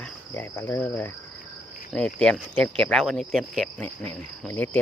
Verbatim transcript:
ใหญ่ปลาเลอะเลยนี่เตรียมเตรียมเก็บแล้ววันนี้เตรียมเก็บเนี่ยวันนี้เตรียม